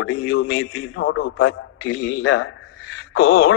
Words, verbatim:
ഒടിയുമിതിനോടു പറ്റില്ല. കോള